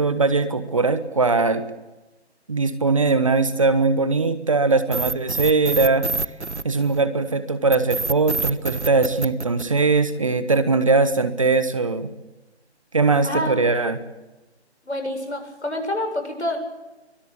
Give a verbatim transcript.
El Valle del Cocora, el cual dispone de una vista muy bonita, las palmas de cera, es un lugar perfecto para hacer fotos y cositas así, entonces eh, te recomendaría bastante eso. ¿Qué más te Ah, podría...? buenísimo. Coméntame un poquito